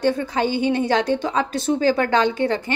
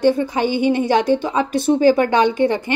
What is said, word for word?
फिर खाई ही नहीं जाती, तो आप टिश्यू पेपर डाल के रखें।